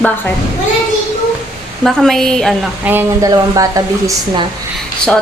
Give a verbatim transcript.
Bakit? Wala dito. Baka may ano, ayan yung dalawang bata bihis na. So,